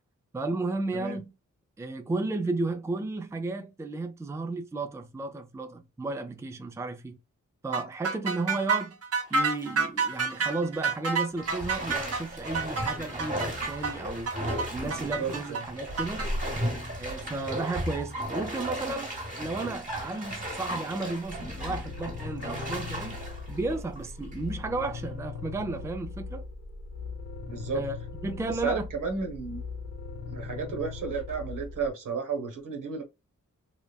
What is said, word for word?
فالمهم يعني تمام. آه، كل الفيديوهات، كل الحاجات اللي هي بتظهر لي فلاتر فلاتر فلاتر موبايل ابلكيشن مش عارف ايه. فحته ان هو يقعد ي- يعني خلاص بقى الحاجات دي بس اللي بتظهر، ما اشوفش اي حاجه لاي واحد تاني او الناس اللي بينزل حاجات كده. آه، فده حاجه كويسه. ممكن مثلا لو انا عندي صاحبي عمل ريبوست واحد باك اند او فرونت اند بيظهر، بس مش حاجه وحشه، ده في مجالنا، فاهم الفكره؟ بالظبط. آه، غير كده ان بس انا كمان من من الحاجات الوحشه اللي هي عملتها بصراحه، وبشوف ان دي من